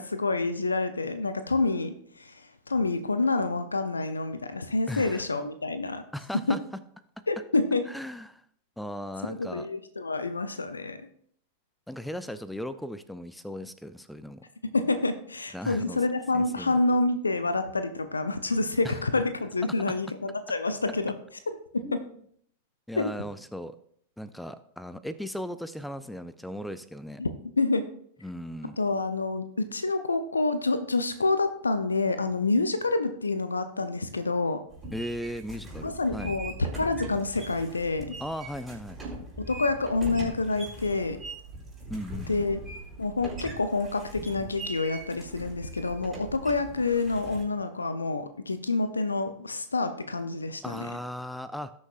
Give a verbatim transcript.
すごいいじられて、なんかトミー、トミーこんなのわかんないのみたいな、先生でしょみたいな。ああ、なん外でか、言う人はいましたね。なんか下手したらちょっと喜ぶ人もいそうですけどね、そういうのも。あの、それで先反生になったら。反応を見て笑ったりとか、まあ、ちょっと性格悪い感じな言い方になっちゃいましたけど。いやー、でもちょっと、なんか、あの、エピソードとして話すにはめっちゃおもろいですけどね。うあん。と、あの、うちの高校、女、女子校だったんで、あの、ミュージカル部っていうのがあったんですけど、えー、ミュージカまル。さにこはい。う、宝塚の世界で、ああ、はいはいはい。男役、女役がいて、うんうん。で、もうほん結構本格的な劇をやったりするんですけど、もう男役の女の子はもう激モテのスターって感じでしたね。あ